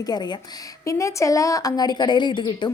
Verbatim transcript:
എനിക്കറിയാം. പിന്നെ ചില അങ്ങാടിക്കടയിൽ ഇത് കിട്ടും.